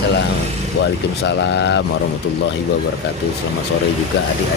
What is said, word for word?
Waalaikumsalam warahmatullahi wabarakatuh. Selamat sore juga adik-adik.